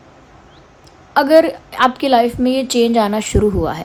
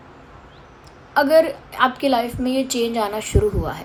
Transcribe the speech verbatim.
अगर आपकी लाइफ में ये चेंज आना शुरू हुआ है